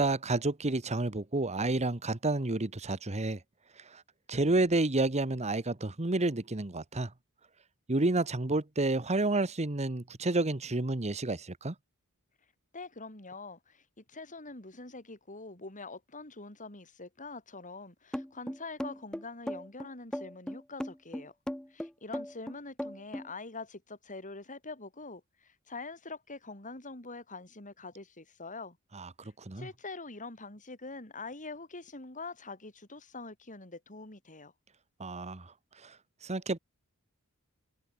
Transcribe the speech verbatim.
나 가족끼리 장을 보고 아이랑 간단한 요리도 자주 해. 재료에 대해 이야기하면 아이가 더 흥미를 느끼는 것 같아. 요리나 장볼 때 활용할 수 있는 구체적인 질문 예시가 있을까? 네, 그럼요. 이 채소는 무슨 색이고 몸에 어떤 좋은 점이 있을까?처럼 관찰과 건강을 연결하는 질문이 효과적이에요. 이런 질문을 통해 아이가 직접 재료를 살펴보고 자연스럽게 건강 정보에 관심을 가질 수 있어요. 아, 그렇구나. 실제로 이런 방식은 아이의 호기심과 자기 주도성을 키우는 데 도움이 돼요. 아, 생각해